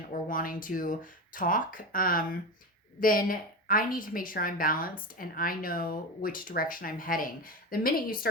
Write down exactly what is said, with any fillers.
or wanting to talk, um, then I need to make sure I'm balanced and I know which direction I'm heading. The minute you start